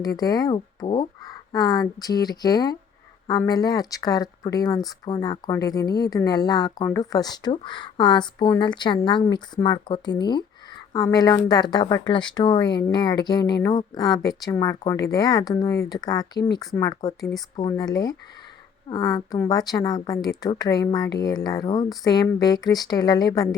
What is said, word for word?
ಇದೆ ಉಪ್ಪು, ಜೀರಿಗೆ, ಆಮೇಲೆ ಅಚ್ಚ ಖಾರದ ಪುಡಿ ಒಂದು ಸ್ಪೂನ್ ಹಾಕ್ಕೊಂಡಿದ್ದೀನಿ. ಇದನ್ನೆಲ್ಲ ಹಾಕ್ಕೊಂಡು ಫಸ್ಟು ಸ್ಪೂನಲ್ಲಿ ಚೆನ್ನಾಗಿ ಮಿಕ್ಸ್ ಮಾಡ್ಕೊತೀನಿ. ಆಮೇಲೆ ಒಂದು ಅರ್ಧ ಬಟ್ಲಷ್ಟು ಎಣ್ಣೆ, ಅಡುಗೆ ಎಣ್ಣೆನೂ ಬೆಚ್ಚಗೆ ಮಾಡ್ಕೊಂಡಿದ್ದೆ, ಅದನ್ನು ಇದಕ್ಕೆ ಹಾಕಿ ಮಿಕ್ಸ್ ಮಾಡ್ಕೊತೀನಿ ಸ್ಪೂನಲ್ಲೇ. ತುಂಬ ಚೆನ್ನಾಗಿ ಬಂದಿತ್ತು, ಟ್ರೈ ಮಾಡಿ ಎಲ್ಲರೂ. ಸೇಮ್ ಬೇಕ್ರಿ ಸ್ಟೈಲಲ್ಲೇ ಬಂದಿತ್ತು.